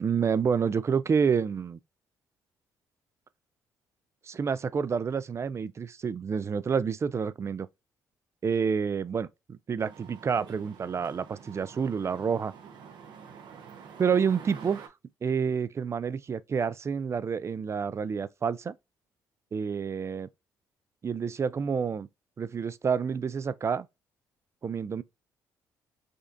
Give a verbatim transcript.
Me- bueno, yo creo que mm, es que me hace acordar de la escena de Matrix. Si si no te la has visto, te la recomiendo. Eh, bueno, y la típica pregunta, la, la pastilla azul o la roja. Pero había un tipo eh, que el man elegía quedarse en la, re- en la realidad falsa. eh, y él decía como, prefiero estar mil veces acá comiendo.